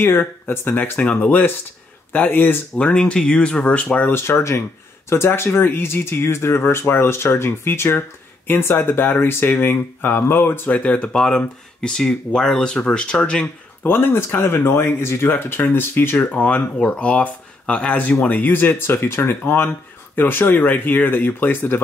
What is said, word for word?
here, that's the next thing on the list. That is learning to use reverse wireless charging. So it's actually very easy to use the reverse wireless charging feature inside the battery saving uh, modes. Right there at the bottom, you see wireless reverse charging. The one thing that's kind of annoying is you do have to turn this feature on or off uh, as you want to use it. So if you turn it on, it'll show you right here that you place the device